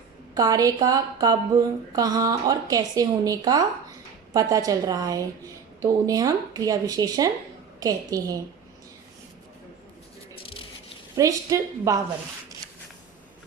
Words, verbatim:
कार्य का कब, कहाँ और कैसे होने का पता चल रहा है, तो उन्हें हम क्रिया विशेषण कहते हैं। पृष्ठ बावन।